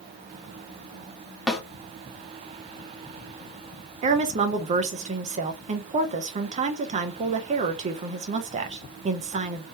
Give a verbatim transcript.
Aramis mumbled verses to himself, and Porthos from time to time pulled a hair or two from his mustache, in sign of